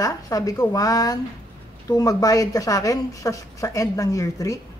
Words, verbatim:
Sabi ko, one, two, magbayad ka sa akin sa, sa end ng year three.